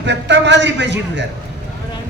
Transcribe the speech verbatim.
பெத்த மாதிரி பேசிட்டு இருக்காரு.